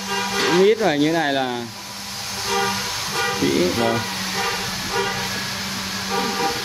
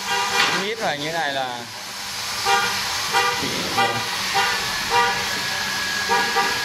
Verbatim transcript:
Mít rồi như này là kỹ rồi.